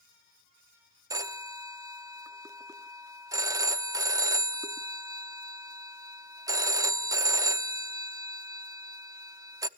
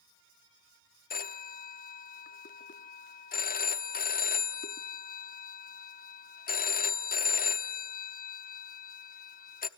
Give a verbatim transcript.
(no speech)